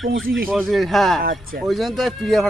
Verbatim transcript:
পৌঁছে গেছি। হ্যাঁ, আচ্ছা, ওই জন্য তো প্রিয়া